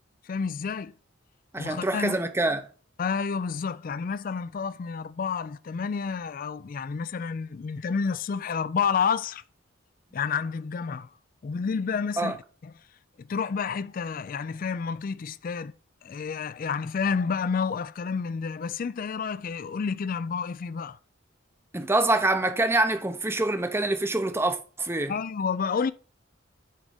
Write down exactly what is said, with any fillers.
فاهم ازاي؟ عشان تروح وخلاها. كذا مكان. ايوه بالظبط، يعني مثلا تقف من أربعة ل ثمانية، او يعني مثلا من ثمانية الصبح ل أربعة العصر، يعني عند الجامعه. وبالليل بقى مثلا اه. تروح بقى حته، يعني فاهم، منطقه استاد، آه، يعني فاهم بقى، موقف كلام من ده. بس انت ايه رايك؟ إيه؟ قول لي كده، هنبقى ايه فيه بقى؟ انت قصدك على مكان يعني يكون فيه شغل، المكان اللي فيه شغل تقف فيه. ايوه بقى قول لي.